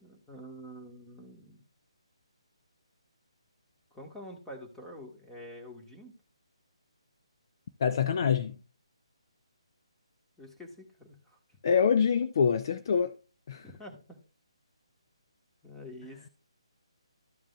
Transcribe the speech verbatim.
Hum, como que é o nome do pai do Thor? É Odin? Tá de sacanagem. Eu esqueci, cara. É Odin, pô, acertou. É isso.